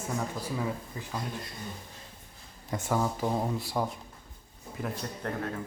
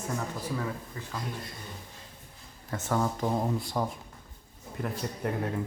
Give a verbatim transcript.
Sen atası Mehmet Kuşanlı. E, sanat da onu sal. Plaketleri verin.